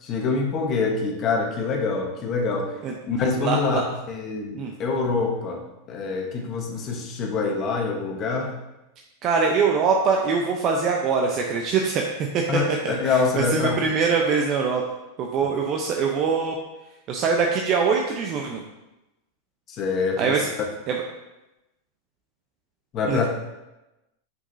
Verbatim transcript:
Chega, eu me empolguei aqui, cara, que legal, que legal. Mas vamos Lá, lá, lá. eh, Hum. Europa, eh, que que você, você chegou aí lá em algum lugar? Cara, Europa eu vou fazer agora, você acredita? Legal, você Vai vai ser minha pra... primeira vez na Europa. Eu vou, eu vou, sa- eu vou, eu saio daqui dia oito de junho. Certo, Aí vai, você ser- vai, eu- vai hum. para